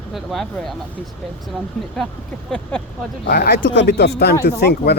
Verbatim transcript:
I don't know whether I'm at Peace Bay because I'm on it back. I, I took a bit of time to think whether